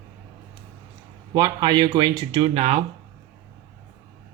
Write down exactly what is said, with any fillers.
What are you going to do now?